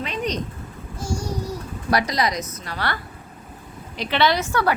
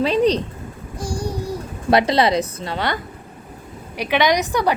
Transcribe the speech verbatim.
ఏమైంది? బట్టలు ఆరేస్తున్నావా? ఎక్కడ ఆరేస్తావు?